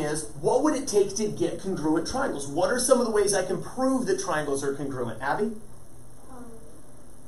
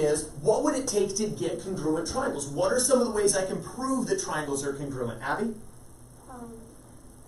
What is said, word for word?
is, what would it take to get congruent triangles? What are some of the ways I can prove that triangles are congruent? Abby?